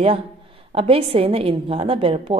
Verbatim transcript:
ya a be se na in nga na ber po